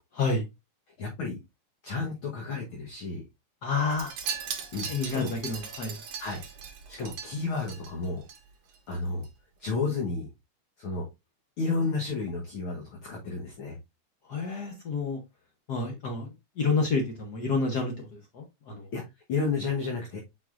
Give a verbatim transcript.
はい。やっぱりちゃんと書かれてるし、ああ、うん、絵にしかもなるだけの、はい。はい。しかもキーワードとかも、あの、上手に、その、いろんな種類のキーワードとか使ってるんですね。へえ、その、まあ、あの、いろんな種類って言ったらもういろんなジャンルってことですか？あのいや、いろんなジャンルじゃなくて、